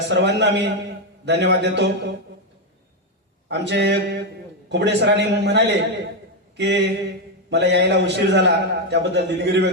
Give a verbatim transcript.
सर्वांना मी धन्यवाद देतो। आमचे कुबडे सरांनी म्हणाले की मला यायला उशीर झाला, त्याबद्दल दिलगिरी